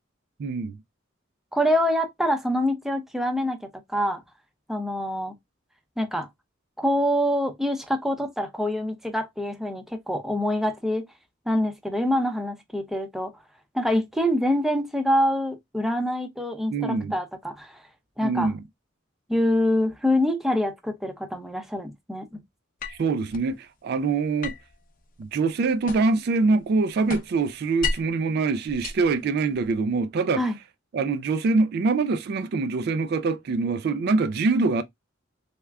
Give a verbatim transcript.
うん。これをやったらその道を極めなきゃとか、その、なんか、こういう資格を取ったらこういう道がっていう風に結構思いがちなんですけど、今の話聞いてると、なんか一見全然違う占いとインストラクタうん。ーとか、なんか、うん。いう風にキャリア作ってる方もいらっしゃるんですね。そうですね。あのー女性と男性のこう差別をするつもりもないし、してはいけないんだけども、ただ、はい。あの女性の、今まで少なくとも女性の方っていうのは、そういうなんか自由度があっ